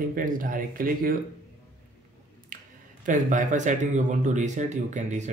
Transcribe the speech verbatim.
Friends, directly here. Friends, bypass setting you want to reset, you can reset.